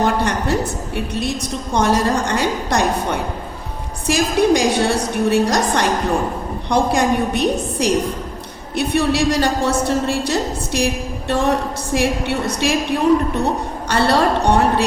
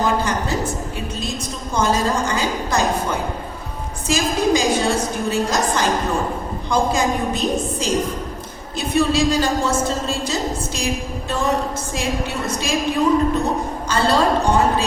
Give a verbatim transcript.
what happens? It leads to cholera and typhoid. Safety measures during a cyclone. How can you be safe? If you live in a coastal region, stay, stay, stay tuned to alert on